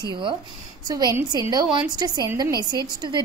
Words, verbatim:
receiver. So when sender wants to send the message to the